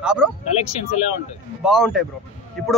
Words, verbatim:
Bro collections ఎలా ఉంటాయి? బాగుంటాయి బ్రో. ఇప్పుడు